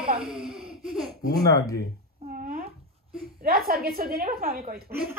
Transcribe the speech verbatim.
Unagi. Რაც არ გეცოდინებათ, მამიკო იტყვი.